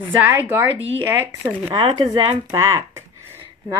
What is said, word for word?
Zygarde X and Alakazam pack.